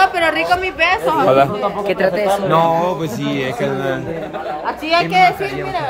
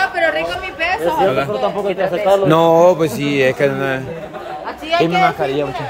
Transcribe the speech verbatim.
Pero rico mi peso. Hola. No, pues sí, es que no. Así es que.